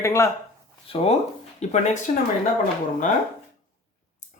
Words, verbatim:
ரைட்டுங்களா? ஸோ இப்போ நெக்ஸ்ட் நம்ம என்ன பண்ண போகிறோம்னா